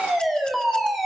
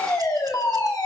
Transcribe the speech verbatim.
(no speech)